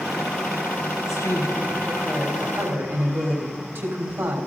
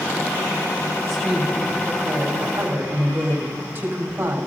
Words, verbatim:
Student declared recovered inability to comply